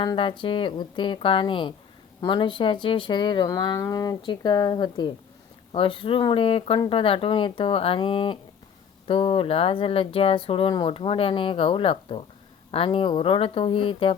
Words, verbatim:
आनंदाचे उद्रेकाने मनुष्याचे शरीर रोमांचित होते. अश्रूमुळे कंठ दाटून येतो आणि तो लाज लज्जा सोडून मोठमोठ्याने गाऊ लागतो आणि ओरडतोही. त्या